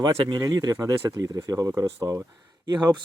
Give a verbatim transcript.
двадцять мілілітрів на десять літрів його використовую. І гаубс